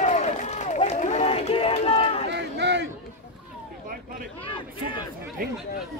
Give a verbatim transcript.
Nee, nee!